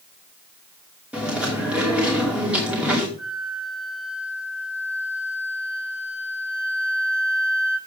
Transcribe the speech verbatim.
(no speech)